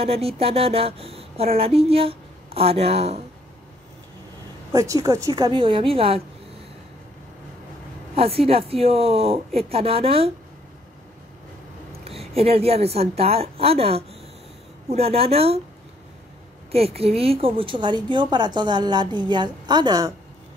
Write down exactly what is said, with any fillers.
Nanita Nana, para la niña Ana. Pues chicos, chicas, amigos y amigas, así nació esta nana en el día de Santa Ana. Una nana que escribí con mucho cariño para todas las niñas Ana.